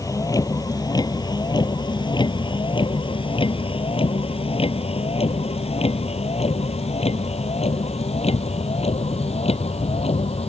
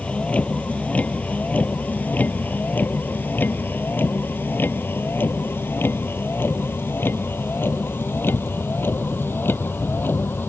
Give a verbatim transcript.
(no speech)